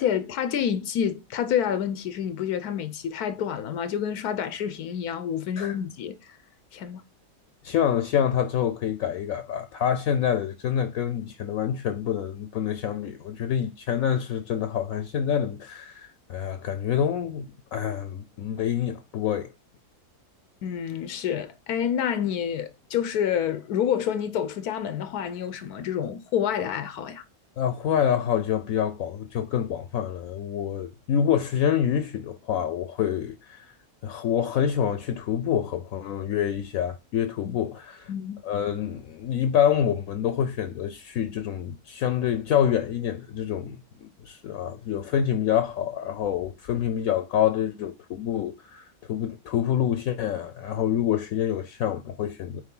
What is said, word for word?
且他这一季他最大的问题是你不觉得他每集太短了吗？就跟刷短视频一样，五分钟一集。天呐，希望希望他之后可以改一改吧。他现在的真的跟以前的完全不能不能相比。我觉得以前的是真的好看，现在的，呃，感觉都嗯、呃、没营养，不过瘾。嗯，是，哎，那你就是如果说你走出家门的话，你有什么这种户外的爱好呀？呃，户外爱好就比较广，就更广泛了。我如果时间允许的话，我会，我很喜欢去徒步，和朋友约一下，约徒步。嗯嗯，一般我们都会选择去这种相对较远一点的这种，是啊，有风景比较好，然后风评比较高的这种徒步，徒步徒步路线啊。然后如果时间有限，我们会选择